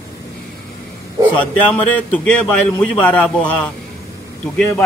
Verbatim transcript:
सद्या मरे तुगे बायल मुज बाराबो हा तुगे